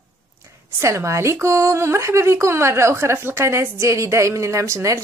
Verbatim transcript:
السلام عليكم ومرحبا بكم مره اخرى في القناه ديالي دائما الهام شنال.